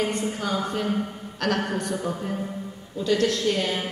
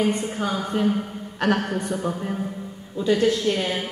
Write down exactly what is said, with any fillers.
是咖啡，啊那不是咖啡，我对这些。